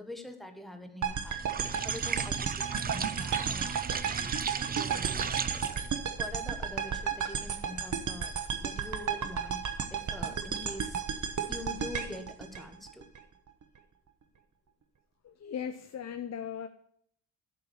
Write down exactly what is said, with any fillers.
the wishes that you have in your heart. Other than obviously finding a partner after you want to get married. What are the other wishes that you can think of uh, that you will want if, uh, in case you do get a chance to? Yes, and uh,